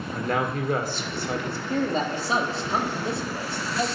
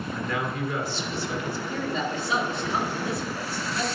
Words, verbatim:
And now he rests beside his... Hearing that the sun has come from this place,